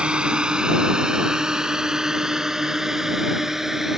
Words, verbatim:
(no speech)